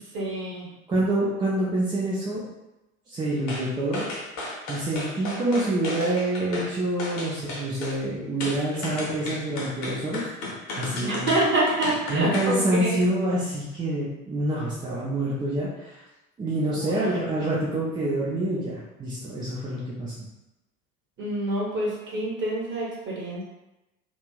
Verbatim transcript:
Sí. Cuando cuando pensé en eso, se iluminó todo, y sentí como si hubiera hecho, no sé, no sé, hubiera alzado pesas durante dos horas, así. Un Okey. cansancio así que, no, estaba muerto ya. Y no sé, al al Guau. ratico quedé dormido y ya, listo, eso fue lo que pasó. No, pues, qué intensa experiencia.